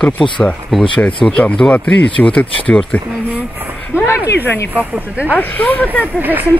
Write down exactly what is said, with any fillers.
корпуса, получается. Вот там два, три, и вот это четвертый. Угу. Ну, такие же они, походу, да? А что вот это за семьсот?